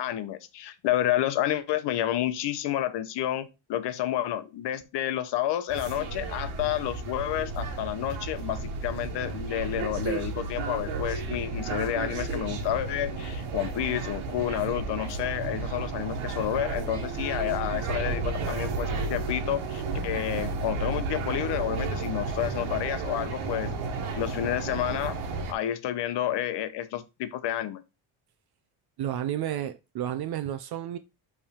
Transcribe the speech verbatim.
animes. La verdad, los animes me llaman muchísimo la atención, lo que son, bueno, desde los sábados en la noche hasta los jueves, hasta la noche, básicamente le, le, le dedico tiempo a ver pues mi, mi serie de animes que me gusta ver, One Piece, Goku, Naruto, no sé, esos son los animes que suelo ver, entonces sí, a, a eso le dedico también pues un tiempito, que cuando tengo un tiempo libre, obviamente si no estoy haciendo tareas o algo, pues los fines de semana ahí estoy viendo eh, estos tipos de anime. Los animes, los animes no son mi